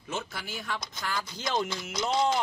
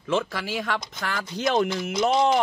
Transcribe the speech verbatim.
รถคันนี้ครับพาเที่ยวหนึ่งรอบ